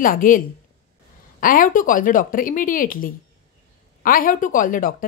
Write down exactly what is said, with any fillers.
लागेल. I have to call the doctor immediately. I have to call the doctor